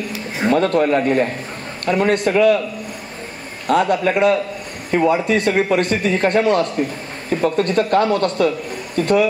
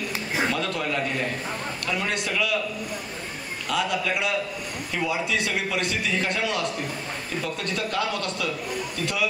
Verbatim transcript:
मदत व्हायला लागलेली आहे. आणि म्हणून सगळं आज आपल्याकडं ही वाढती सगळी परिस्थिती ही कशामुळं असते, की फक्त जिथं काम होत असतं तिथं